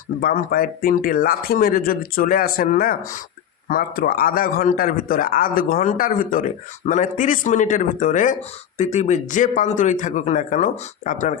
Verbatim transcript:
বাম পায়ের তিনটি লাথি মেরে যদি চলে আসেন না, মাত্র আধা ঘন্টার ভিতরে আধ ঘন্টার ভিতরে মানে তিরিশ মিনিটের ভিতরে পৃথিবীর যে প্রান্তরেই থাকুক না কেন আপনার